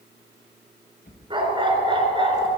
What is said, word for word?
(no speech)